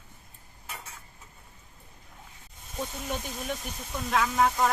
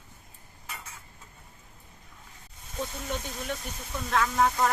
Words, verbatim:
কচুর লতিগুলো কিছুক্ষণ রান্না করা